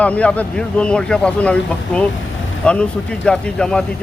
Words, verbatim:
आम्ही आता दीड दोन वर्षापासून आम्ही बघतो अनुसूचित जाती जमातीचे